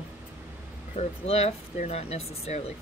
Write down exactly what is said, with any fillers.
curved left, they're not necessarily